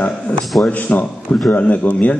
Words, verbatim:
społeczno-kulturalnego Mielc.